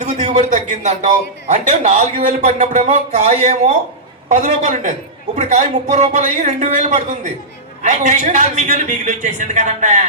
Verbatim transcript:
దిగుబడి తగ్గింది అంటావు. అంటే నాలుగు వేలు పడినప్పుడేమో కాయ ఏమో పది రూపాయలు ఉండేది, ఇప్పుడు కాయ ముప్పై రూపాయలు అయ్యి రెండు వేలు పడుతుంది. మిగులు మిగులు వచ్చేసింది కదండి.